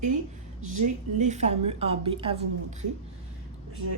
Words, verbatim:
Et j'ai les fameux A B à vous montrer. Je